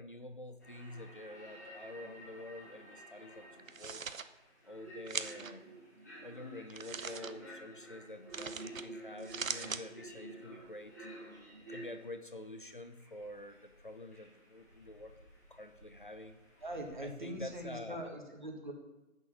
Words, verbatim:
renewable things that, uh, that are around the world and the studies that support all the all the renewable sources that, that we have here in the Visa is really great. It can be a great solution for the problems that the the world currently having. I, I I think think that's it's a, a, it's a good, good